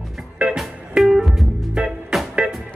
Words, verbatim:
(no speech)